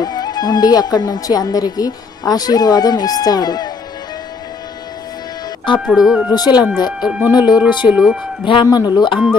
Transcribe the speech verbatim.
ఉండి అక్కడి నుంచి అందరికీ ఆశీర్వాదం ఇస్తాడు. అప్పుడు ఋషులందరూ మునులు ఋషులు బ్రాహ్మణులు అందరూ